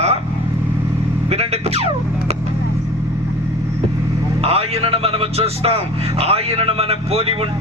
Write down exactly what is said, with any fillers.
వినండి, ఆయనను మనము చూస్తాం, ఆయనను మనం పోలి ఉంటాం.